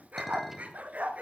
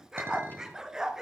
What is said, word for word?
(no speech)